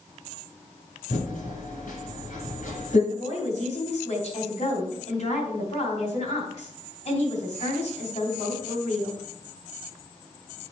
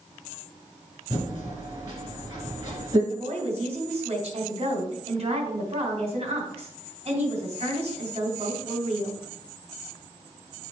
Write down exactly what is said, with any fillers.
The boy was using the switch as a goad and driving the frog as an ox, and he was as earnest as though both were real.